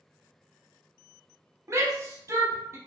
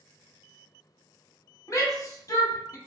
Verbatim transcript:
Mister